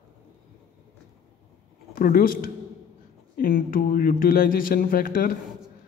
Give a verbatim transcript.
produced into utilization factor